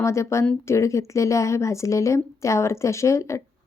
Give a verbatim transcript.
मध्ये पण तीळ घेतलेले आहे भाजलेले, त्यावरती असे